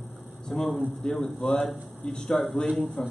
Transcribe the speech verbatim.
Some of them deal with blood. You'd start bleeding from